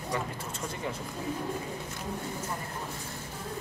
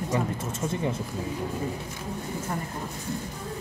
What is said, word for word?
그럼 밑으로 처지게 하셨구나. 괜찮을 것 같습니다.